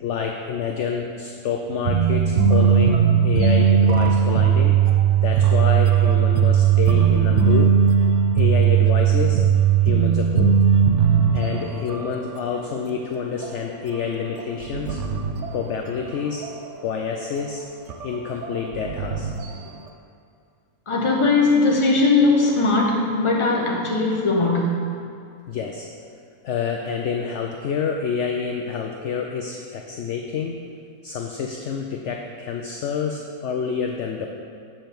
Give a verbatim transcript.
Like imagine stock markets following A I advice blindly. That's why human must stay in a loop. A I advises, humans approve. And humans also need to understand A I limitations, probabilities, biases, incomplete data. Otherwise, decision looks smart but are actually flawed. Yes. Uh, and in healthcare, A I in healthcare is fascinating. Some systems detect cancers earlier than